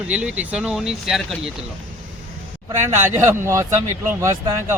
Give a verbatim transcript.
Railway સ્ટેશનોની share કરીએ. ચલો friend, આજે મોસમ એટલો મસ્ત